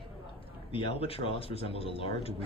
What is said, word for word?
The albatross resembles a large